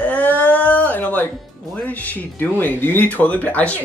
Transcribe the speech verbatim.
uh, and I'm like, what is she doing? Do you need toilet paper? I